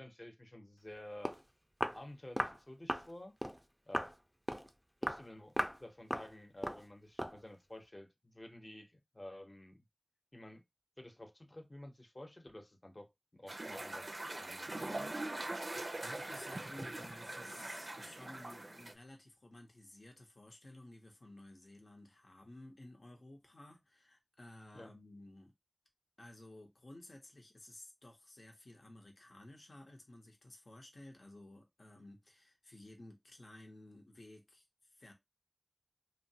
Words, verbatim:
Dann stelle ich mir schon sehr abenteuerlich zu dich vor. Äh, würdest du denn davon sagen, äh, wenn man sich seine vorstellt, würden die, ähm, wie man, würde es darauf zutreffen, wie man es sich vorstellt, oder ist es dann doch auch immer anders? Das ist schon eine relativ romantisierte Vorstellung, die wir von Neuseeland haben in Europa. Ja. Ähm, also grundsätzlich ist es doch sehr viel amerikanischer, als man sich das vorstellt. Also ähm, für jeden kleinen Weg fährt